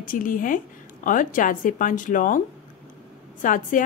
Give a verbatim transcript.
chilli है और चार से पाँच लौंग, सात से